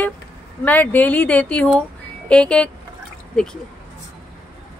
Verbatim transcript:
मैं डेली देती हूँ एक एक, देखिए